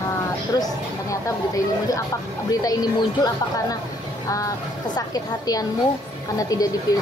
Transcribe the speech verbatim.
Uh, terus ternyata berita ini muncul apa berita ini muncul apa karena uh, kesakit hatianmu karena tidak dipilih